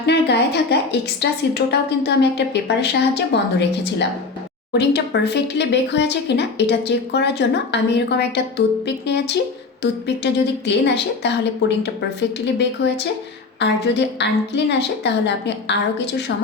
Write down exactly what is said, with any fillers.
আপনার গায়ে থাকা এক্সট্রা ছিদ্রটাও কিন্তু আমি একটা পেপারের সাহায্যে বন্ধ রেখেছিলাম। পুডিংটা পারফেক্টলি বেক হয়েছে কিনা এটা চেক করার জন্য আমি এরকম একটা টুথপিক নিয়েছি। টুথপিকটা যদি ক্লিন আসে তাহলে পুডিংটা পারফেক্টলি বেক হয়েছে, আর যদি আনক্লিন আসে তাহলে আপনি আরও কিছু সময়